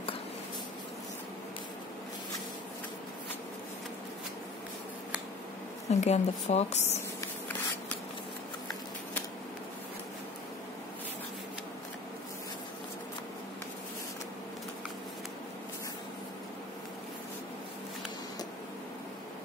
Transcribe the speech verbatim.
Again, the fox.